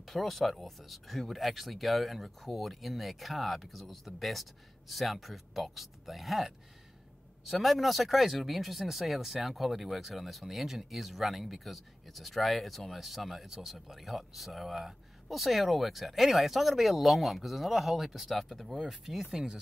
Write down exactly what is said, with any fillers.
Pluralsight authors who would actually go and record in their car because it was the best soundproof box that they had. So maybe not so crazy. It'll be interesting to see how the sound quality works out on this one. The engine is running because it's Australia, it's almost summer, it's also bloody hot. So uh, we'll see how it all works out. Anyway, it's not going to be a long one because there's not a whole heap of stuff, but there were a few things